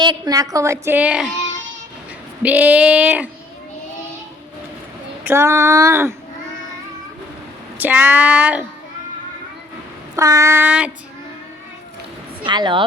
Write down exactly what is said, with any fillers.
એક નાખો વચ્ચે, બે, ત્રણ, ચાર, પાંચ. હાલો.